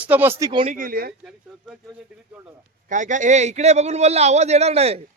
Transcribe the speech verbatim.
मस्ती कोणी केली आहे? काय काय ए इकडे बघून बोलला आवाज येणार नाही.